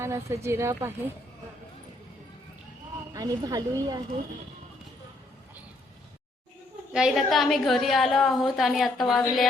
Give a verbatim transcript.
छान असं जिराफ आहे आणि भालूही आहे. गाईज आता आम्ही घरी आलो आहोत आणि आता वाजले